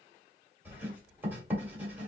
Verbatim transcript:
(no speech)